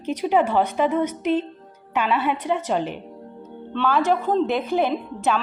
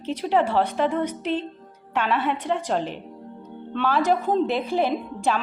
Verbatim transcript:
কিছুটা ধস্তাধস্তি টানা হ্যাঁচড়া চলে। মা যখন দেখলেন জামা